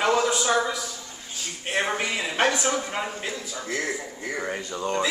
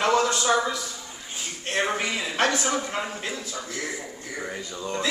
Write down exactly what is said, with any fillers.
No other service you've ever been in. Maybe some of you have not even been in service yeah, before. Yeah. Praise the Lord.